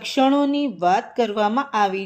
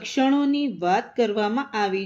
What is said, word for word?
લક્ષણોની વાત કરવામાં આવી